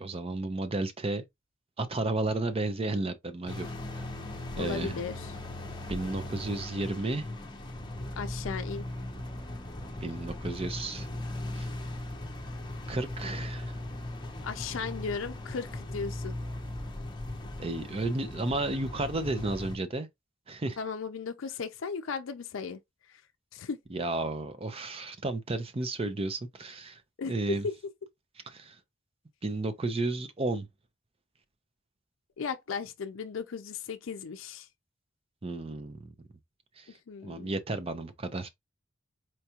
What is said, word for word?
O zaman bu Model T at arabalarına benzeyenlerden mi acaba? Olabilir. Ee, bin dokuz yüz yirmi aşağı in. bin dokuz yüz kırk aşağı in diyorum, kırk diyorsun. Ee, ön, ama yukarıda dedin az önce de. Tamam, o bin dokuz yüz seksen yukarıda bir sayı. Ya of, tam tersini söylüyorsun. Ee, bin dokuz yüz on. Yaklaştın, bin dokuz yüz sekizmiş. Hmm. Tamam, yeter bana bu kadar.